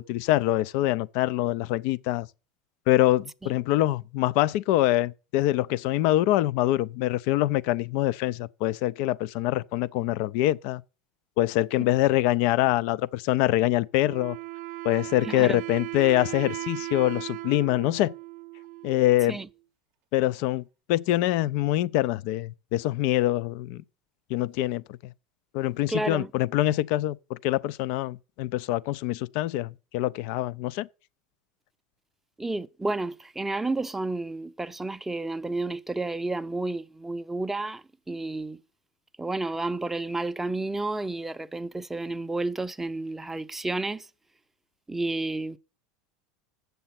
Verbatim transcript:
utilizarlo, eso de anotarlo en las rayitas. Pero, por Sí. ejemplo, lo más básico es desde los que son inmaduros a los maduros. Me refiero a los mecanismos de defensa. Puede ser que la persona responda con una rabieta, puede ser que en vez de regañar a la otra persona regaña al perro, puede ser que de Claro, repente hace ejercicio, lo sublima, no sé. Eh, sí, pero son cuestiones muy internas de, de esos miedos mm, que uno tiene, porque, pero en principio, claro. por ejemplo, en ese caso, ¿por qué la persona empezó a consumir sustancias? ¿Qué lo aquejaba? No sé. Y bueno, generalmente son personas que han tenido una historia de vida muy, muy dura y que bueno, van por el mal camino y de repente se ven envueltos en las adicciones y